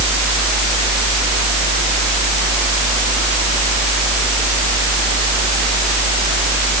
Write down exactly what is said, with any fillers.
(no speech)